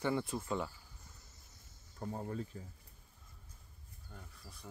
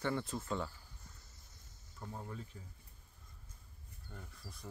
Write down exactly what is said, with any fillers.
Ten Zufall. Komm mal überlegen. Ja,